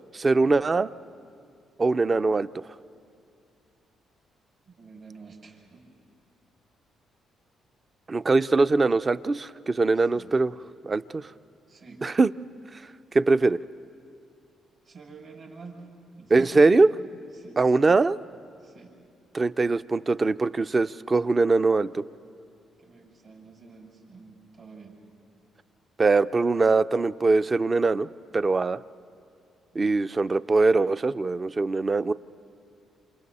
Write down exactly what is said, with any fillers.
¿Ser una hada o un enano alto? Bueno, no, esto. ¿Nunca has visto los enanos altos? Que son enanos pero altos. Sí. ¿Qué prefiere? ¿Ser un enano alto? ¿En serio? Sí, ¿A una hada? sí. Treinta y dos punto tres, porque usted escoge un enano alto. Que me gustan los enanos. mm, Todo bien. Pero, pero una hada también puede ser un enano, pero hada. Y son repoderosas, güey. No sé, un enano.